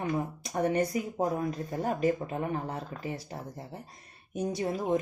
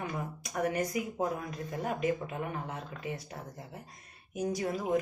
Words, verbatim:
நம்ம அதை நெசுக்கி போட வேண்டியதில்லை, அப்படியே போட்டாலும் நல்லாயிருக்கும் டேஸ்ட். அதுக்காக இஞ்சி வந்து ஒரு